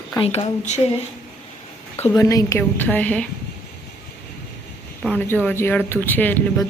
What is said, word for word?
કંઈક આવું છે, ખબર નહીં કેવું થાય હે, પણ જો હજી અડધું છે એટલે બધું